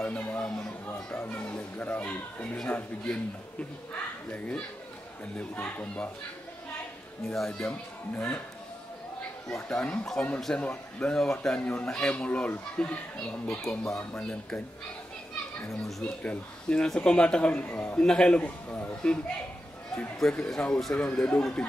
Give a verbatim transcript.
taal na ma mën a ko waa taal na ma léegi garaawul comme licence bi génn na léegi dañ lay utal combat ñu daay dem ne waxtaan xaw ma seen wax dañoo waxtaan ñëw naxee ma lool dama xam nga combat man leen kañ dina ma jour tel ñu naan sa combat taxaw na ñu naxee la ko waaw ci fekk saison bi day doogu tëj